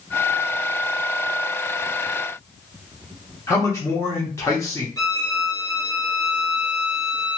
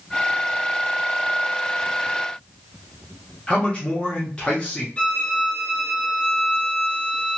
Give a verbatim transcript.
How much more enticing